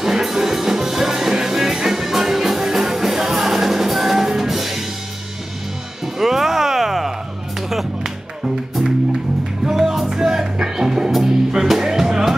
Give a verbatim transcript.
Come on, Sid!